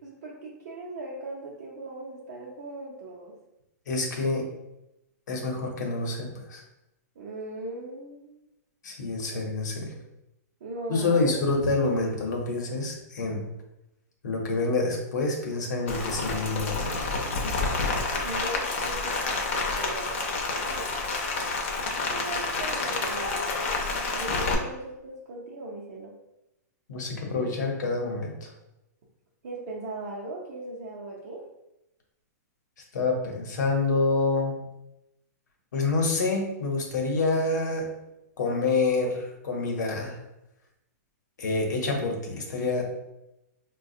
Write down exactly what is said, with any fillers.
Pues porque quiero saber cuánto tiempo vamos a estar juntos. Es que es mejor que no lo sepas. Mm, Sí, en serio, en serio. Tú solo no. disfruta el momento, no pienses en lo que venga después, piensa en lo que se viene ahora. No quiero. ¿Qué tal que me pase muchas cosas contigo, mi cielo? Pues hay que aprovechar cada momento. ¿Tienes pensado algo? ¿Quieres hacer algo aquí? Estaba pensando, pues no sé, me gustaría comer comida eh, hecha por ti. Estaría